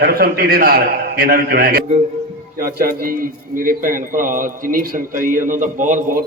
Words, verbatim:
ਸਰਬਸੰਮਤੀ ਦੇ ਨਾਲ ਇਹਨਾਂ ਨੂੰ ਚੁਣਿਆ ਗਿਆ। ਚਾਚਾ ਜੀ, ਮੇਰੇ ਭੈਣ ਭਰਾ, ਜਿੰਨੀ ਸੰਗਤ ਆਈ ਹੈ ਉਹਨਾਂ ਦਾ ਬਹੁਤ ਬਹੁਤ